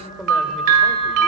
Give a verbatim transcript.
physical anatomy to tell for you.